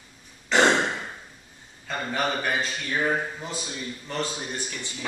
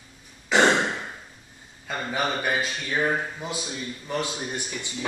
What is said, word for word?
Have another bench here. Mostly, mostly this gets used